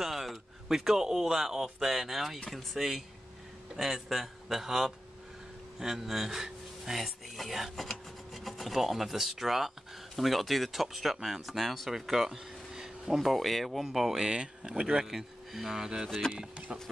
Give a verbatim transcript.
So we've got all that off there now. You can see there's the the hub, and the, there's the uh, the bottom of the strut, and we've got to do the top strut mounts now. So we've got one bolt here, one bolt here. What do you reckon? No, they're the